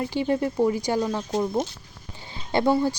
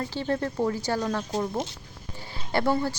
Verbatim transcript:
কিভাবে পরিচালনা করব এবং হচ্ছে